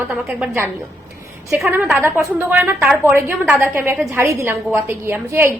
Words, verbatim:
আমাকে একবার জানিও। সেখানে আমার দাদা পছন্দ করে না, তারপরে গিয়ে আমার দাদাকে আমি একটা ঝাড়ি দিলাম গোয়াতে গিয়ে। আমি এই